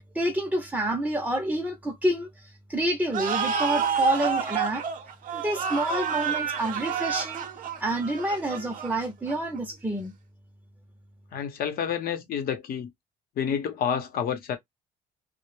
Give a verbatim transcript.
taking to family, or even cooking creatively without following an app. These small moments are refreshing and remind us of life beyond the screen. And self awareness is the key. We need to ask ourselves,